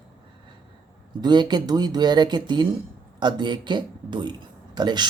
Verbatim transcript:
দুই একে দুই, দুই আর একে তিন আর দুই একে দুই, তাহলে